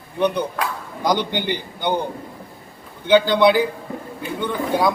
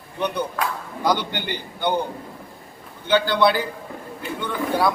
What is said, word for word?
ಈ ಒಂದು ತಾಲೂಕಿನಲ್ಲಿ ನಾವು ಉದ್ಘಾಟನೆ ಮಾಡಿ ಬೆಂಗಳೂರು ಗ್ರಾಮ